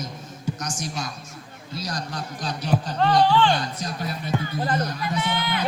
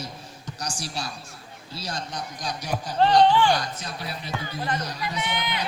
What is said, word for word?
Kasih Pak. Lihat lakukan jawabkan bola berjalan. Siapa yang ada tujuh? Ada seorang